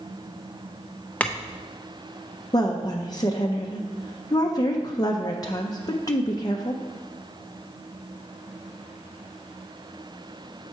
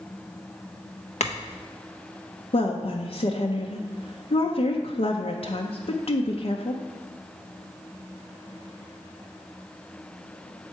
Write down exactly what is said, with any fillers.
"Well, Bunny," said Henrietta, "you are very clever at times, but do be careful."